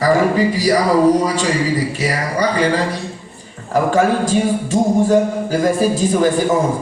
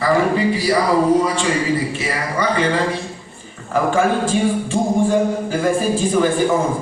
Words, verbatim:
Arupikli ama uwacho yine kia. Wakle nani? Quand il dit douze, le verset dix au verset onze.